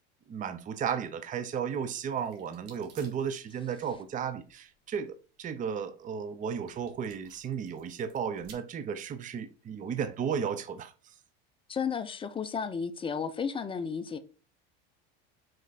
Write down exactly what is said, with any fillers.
满足家里的开销，又希望我能够有更多的时间在照顾家里，这个这个呃，我有时候会心里有一些抱怨，那这个是不是有一点多要求的？真的是互相理解，我非常能理解。